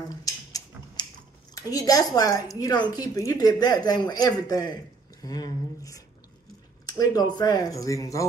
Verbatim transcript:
You, that's why you don't keep it. You did that thing with everything. Mm-hmm. It go fast. So we can go.